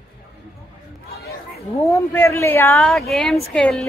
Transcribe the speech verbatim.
घूम फिर लिया, गेम्स खेल